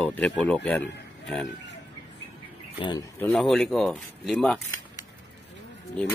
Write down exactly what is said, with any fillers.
Oh, triple lock yan. Yan. Yan. Ito nahuli ko. Lima.